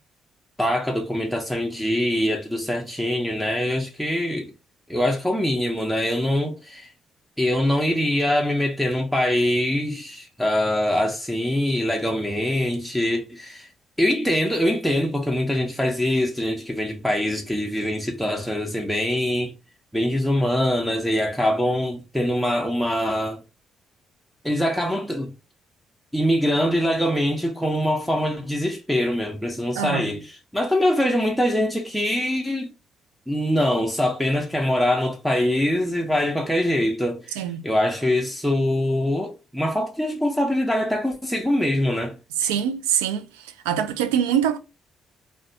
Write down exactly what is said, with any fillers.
Tá com a documentação em dia, tudo certinho, né? Eu acho que eu acho que é o mínimo, né? Eu não eu não iria me meter num país ah, assim ilegalmente. Eu entendo, eu entendo porque muita gente faz isso, tem gente que vem de países que eles vivem em situações assim bem bem desumanas e acabam tendo uma uma eles acabam t- imigrando ilegalmente como uma forma de desespero mesmo, precisam Ah, sair. Mas também eu vejo muita gente que não, só apenas quer morar no outro país e vai de qualquer jeito. sim. Eu acho isso uma falta de responsabilidade até consigo mesmo, né? Sim, sim. Até porque tem muita